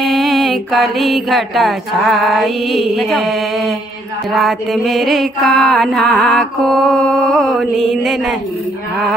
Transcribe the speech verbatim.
काली घटा छाई है, रात मेरे कान्हा को नींद नहीं